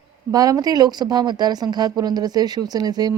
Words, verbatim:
बारामती लोकसभा मतदारसंघात पुरंदरचे शिवसेनेचे